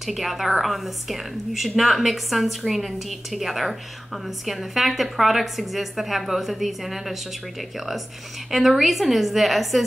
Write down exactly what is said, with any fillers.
together on the skin. You should not mix sunscreen and DEET together on the skin. The fact that products exist that have both of these in it is just ridiculous. And the reason is this, is